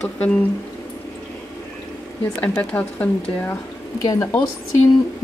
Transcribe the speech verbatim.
drin. Hier ist ein Bettler drin, der gerne ausziehen